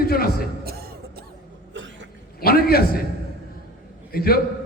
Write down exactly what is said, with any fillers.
তিনজন আছে, অনেকে আছে। এই যে